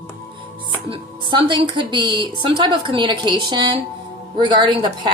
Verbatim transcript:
something could be, some type of communication regarding the past.